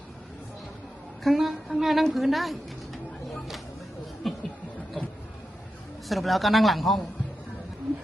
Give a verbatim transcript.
ข้างหน้าข้างหน้านั่งพื้นได้สรุปแล้วก็นั่งหลังห้อง